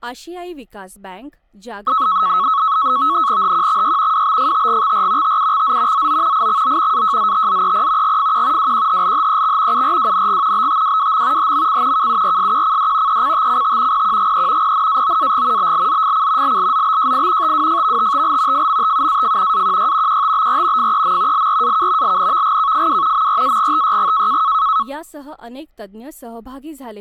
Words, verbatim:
आशियाई विकास बँक, जागतिक bank, chorio generation, AON, राष्ट्रीय औष्णिक ऊर्जा महामंडळ, आरईएल, एनआयडब्ल्यूई, आरईएनईडब्ल्यू, आयआरईडीए, अपकटीय वारे आणि नवीकरणीय ऊर्जाविषयक उत्कृष्टता केंद्र, आयईए, ओ टू पॉवर आणि एसजीआरई यासह अनेक तज्ञ सहभागी झाले.